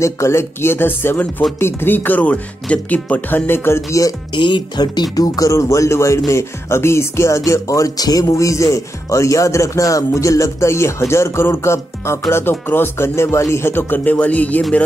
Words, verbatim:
ने कलेक्ट किए थे सात सौ तैंतालीस करोड़, जबकि पठान ने कर दिए आठ सौ बत्तीस करोड़ वर्ल्ड वाइड में। अभी इसके आगे और छह मूवीज है और याद रखना मुझे लगता है ये हजार करोड़ का आंकड़ा तो क्रॉस करने वाली है तो करने वाली है। ये मेरा